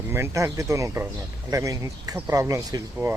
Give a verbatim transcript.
మెంటాలిటీతో ఉంటారు అన్నమాట. అంటే ఐ మీన్ ఇంకా ప్రాబ్లమ్స్ వెళ్ళిపోవాలి